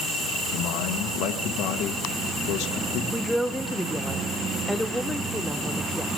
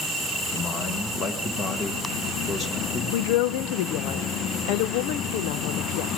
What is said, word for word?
The mind, like the body, was completely... We drove into the yard, and a woman came out on the piazza.